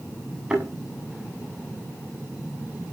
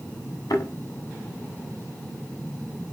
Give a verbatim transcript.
(no speech)